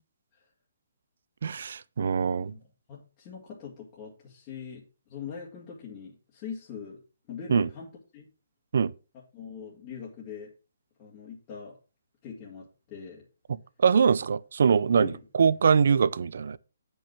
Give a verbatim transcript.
うん。あっちの方とか、私、その大学の時に、スイス、ベルンにうん。半年、うん。あの、留学で、あの、行った経験もあって、あ、そうなんですか。その、何交換留学みたいな。